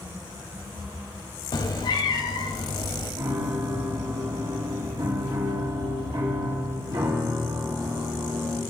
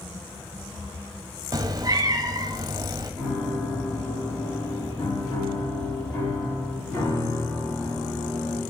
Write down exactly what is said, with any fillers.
(no speech)